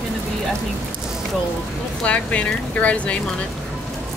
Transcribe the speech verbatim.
It's gonna be, I think, gold. Little flag banner. You can write his name on it.